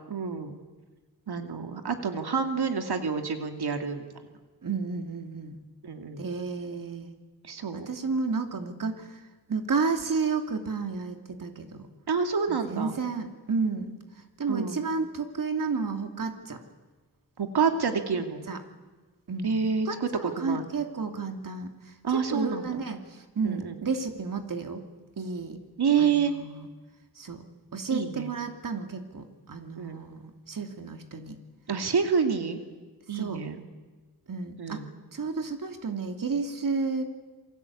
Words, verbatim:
うん。あの、あとの半分の作業を自分でやるみたいな。うんうんうんうん。うん。で、そ私もなんかむか、昔よくパン焼いてたけど、う。ああ、そうなんだ。全然、うん。でも一うん。番得意なのはホカッチャ。おかっちゃでホカッきるの？チャ。うん。ホえー、カッチャは作ったことかんない。結構簡単。ああ、結構いそうなんだ。ろんなね、うん、うんうレシピ持ってるよ。いい、ん。あえー、のーそう、教えてもいいね。らったの結構、あのうん。ーシェフの人に。あ、シェフに？いいそね。う。うん。あ、うん。ちょうどその人ね、イギリス